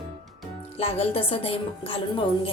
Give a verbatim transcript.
लागल तसं दही घालून मळून घ्या.